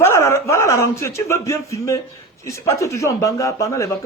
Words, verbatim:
Voilà la, voilà la rentrée. Tu veux bien filmer. Je suis parti toujours en Banga pendant les vacances.